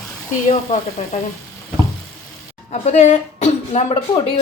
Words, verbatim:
തീ ഓഫ് ആക്കട്ടെ കേട്ടോ. അപ്പോൾ ഇത് നമ്മുടെ പൊടി